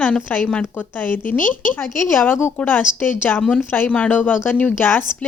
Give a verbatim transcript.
ನಾನು ಫ್ರೈ ಮಾಡ್ಕೊತಾ ಇದ್ದೀನಿ. ಹಾಗೆ ಯಾವಾಗೂ ಕೂಡ ಅಷ್ಟೇ ಜಾಮೂನ್ ಫ್ರೈ ಮಾಡೋವಾಗ ನೀವು ಗ್ಯಾಸ್ ಫ್ಲೇಮ್